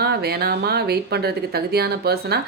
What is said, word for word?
வேணாமா, வெயிட் பண்ணுறதுக்கு தகுதியான பர்சனாக